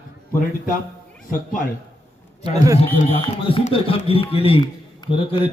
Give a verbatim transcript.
परिणिता सकपाळ चाळीस मध्ये सुंदर कामगिरी केली. खरोखर